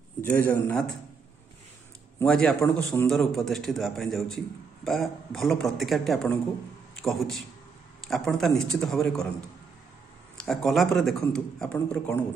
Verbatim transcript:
जय जगन्नाथ। मुझे आपण को सुंदर उपदेशटी देवाई जाऊँगी बा भल प्रतिकारटी आपण को कहूँ आपण ता निश्चित भाव में करूँ आ कलापर देखु आपणकर कौन